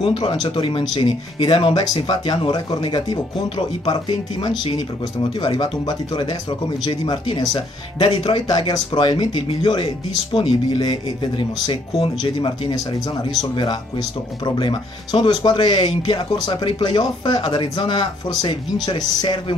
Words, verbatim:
contro lanciatori mancini. I Diamondbacks infatti hanno un record negativo contro i partenti mancini, per questo motivo è arrivato un battitore destro come J D Martinez da Detroit Tigers, probabilmente il migliore disponibile, e vedremo se con J D Martinez Arizona risolverà questo problema. Sono due squadre in piena corsa per i playoff. Ad Arizona forse vincere serve un